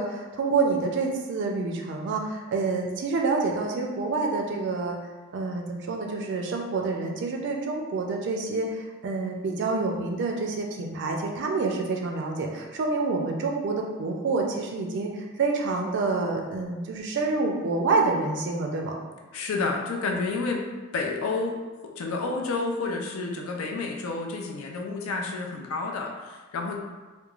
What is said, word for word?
通过你的这次旅程啊，呃，其实了解到其实国外的这个，呃，怎么说呢，就是生活的人，其实对中国的这些，嗯，比较有名的这些品牌，其实他们也是非常了解，说明我们中国的国货其实已经非常的，嗯，就是深入国外的人心了，对吗？是的，就感觉因为北欧整个欧洲或者是整个北美洲这几年的物价是很高的，然后